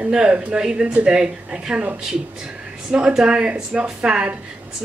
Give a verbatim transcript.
No, not even today. I cannot cheat. It's not a diet, it's not a fad, it's